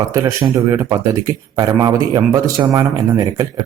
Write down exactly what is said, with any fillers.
പത്ത് ലക്ഷം രൂപയുടെ പദ്ധതിക്ക് പരമാവധി എൺപത് ശതമാനം എന്ന നിരക്കിൽ